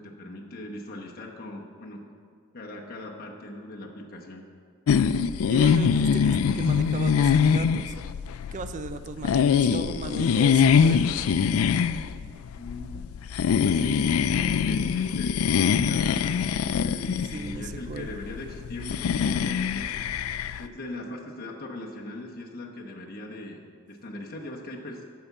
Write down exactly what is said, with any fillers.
te permite visualizar con, bueno, cada, cada parte, ¿no? De la aplicación. Oye, me dijiste que, que manejabas base de datos. ¿Qué base de datos manejas? Yo manejo es el que debería de existir. Es de las bases de datos relacionales y es la que debería de, de estandarizar. Ya ves que hay, pues,